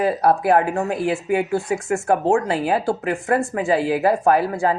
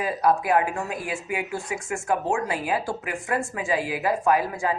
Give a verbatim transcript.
आपके आर्डिनो में E S P eight to six six का बोर्ड नहीं है तो प्रेफरेंस में जाइएगा, फाइल में जाने